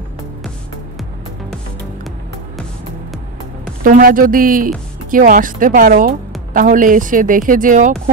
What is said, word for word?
তোমরা যদি কেউ আসতে পারো তাহলে এসে দেখে যেও।